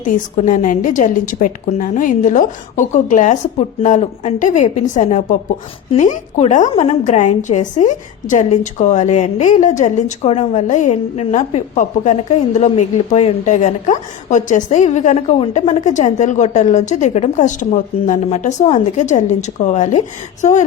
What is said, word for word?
తీసుకున్నానండి, జల్లించి పెట్టుకున్నాను. ఇందులో ఒక గ్లాసు పుట్నాలు అంటే వేపిన శనగపప్పుని కూడా మనం గ్రైండ్ చేసి జల్లించుకోవాలి అండి. ఇలా జల్లించుకోవడం వల్ల ఏమన్నా పప్పు కనుక ఇందులో మిగిలిపోయి ఉంటే కనుక వచ్చేస్తాయి. ఇవి కనుక ఉంటే మనకు జంతికల గొట్టల్లోంచి దిగడం కష్టమవుతుంది అన్నమాట. సో అందుకే జల్లించుకోవాలి. సో